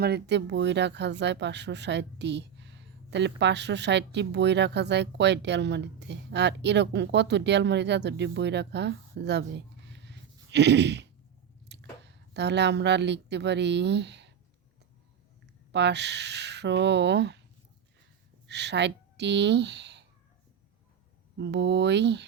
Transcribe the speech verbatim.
বাড়িতে বই রাখা যায় পাঁচশো ষাটটি, তাহলে পাঁচশো ষাটটি বই রাখা যায় কয়টি আলমারিতে, আর এরকম কতটি আলমারিতে এতটি বই রাখা যাবে। তাহলে আমরা লিখতে পারি পাঁচশো ষাটটি বই